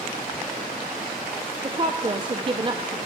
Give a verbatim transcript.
The carpwheels have given up.